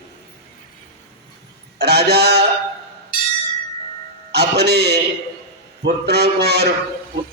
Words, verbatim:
राजा अपने पुत्रों को और